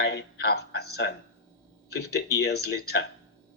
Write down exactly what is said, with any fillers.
I have a son. Fifty years later,